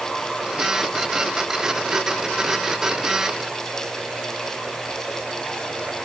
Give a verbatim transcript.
(no speech)